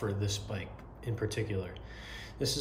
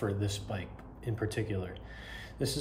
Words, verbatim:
for this bike in particular. This is